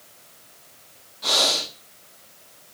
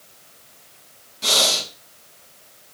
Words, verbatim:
(no speech)